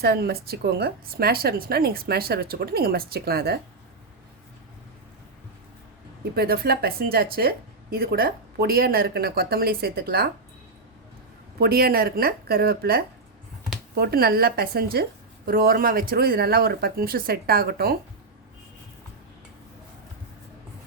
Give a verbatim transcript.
வந்து மசிச்சுக்கோங்க. ஸ்மாஷர் இருந்துச்சுன்னா நீங்கள் ஸ்மாஷர் வச்சு கூட நீங்கள் மசிச்சுக்கலாம் அதை. இப்போ இதை ஃபுல்லாக பிசைஞ்சாச்சு. இது கூட பொடியாக நறுக்கின கொத்தமல்லி சேர்த்துக்கலாம். பொடியாக நறுக்கின கருவேப்பிலை போட்டு நல்லா பிசைஞ்சு ஒரு ஓரமாக வச்சிரும். இது நல்லா ஒரு பத்து நிமிஷம் செட் ஆகட்டும்.